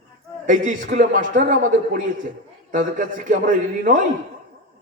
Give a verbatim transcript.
এই যে স্কুলে মাস্টাররা আমাদের পড়িয়েছে, তাদের কাছে কি আমরা ঋণী নই?